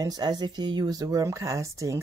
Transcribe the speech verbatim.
It's as if you use the worm casting